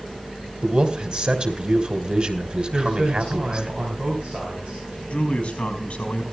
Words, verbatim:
The wolf had such a beautiful vision of his There have coming been happiness. times on both sides. Julius found himself